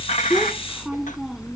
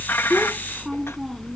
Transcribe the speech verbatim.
Hold on.